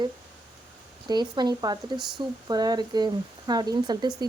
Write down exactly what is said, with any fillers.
taste பண்ணி பார்த்துட்டு சூப்பராக இருக்குது அப்படின்னு சொல்லிட்டு